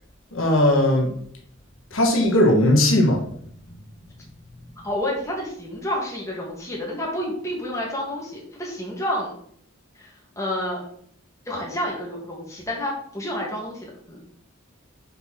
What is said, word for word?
呃，它是一个容器吗？好问题，它的形状是一个容器的，但它不并不用来装东西，它的形状，呃，就很像一个容容器，但它不是用来装东西的。嗯，